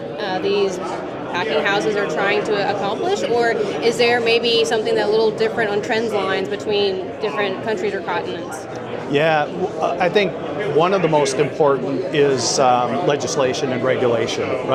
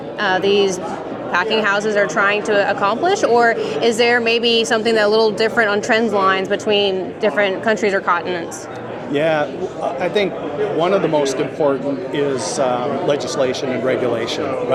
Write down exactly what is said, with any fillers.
uh, these packing houses are trying to accomplish, or is there maybe something that a little different on trends lines between different countries or continents? Yeah, I think one of the most important is um, legislation and regulation.